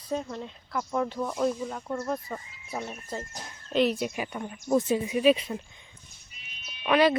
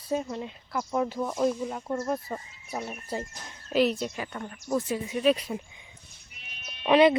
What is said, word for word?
মানে কাপড় ধোয়া ওইগুলা করবো, চলেন যাই। এই যে ক্ষেত আমরা পৌঁছে গেছি, দেখছেন অনেক